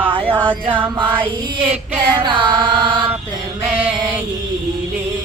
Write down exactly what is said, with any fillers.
आया जमाई एक रात में ही